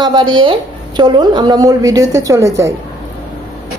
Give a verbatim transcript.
না বাড়িয়ে চলুন আমরা মূল ভিডিওতে চলে যাই।